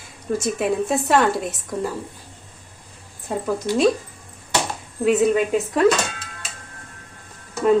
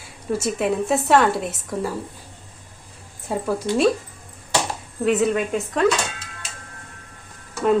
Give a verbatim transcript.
రుచికి తగినంత సాల్ట్ వేసుకుందాము. సరిపోతుంది. విజిల్ పెట్టేసుకొని